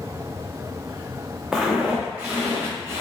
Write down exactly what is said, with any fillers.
(no speech)